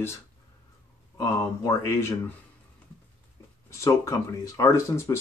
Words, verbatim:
um, or Asian soap companies, artisan specific